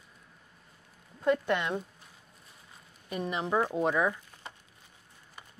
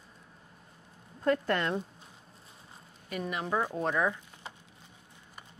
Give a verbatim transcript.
put them in number order